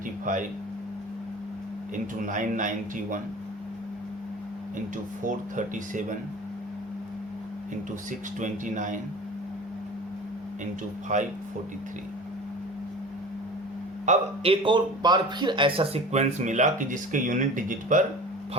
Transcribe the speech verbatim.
fifty-five into nine ninety-one into four thirty-seven into six twenty-nine into five forty-three। अब एक और बार फिर ऐसा सीक्वेंस मिला कि जिसके यूनिट डिजिट पर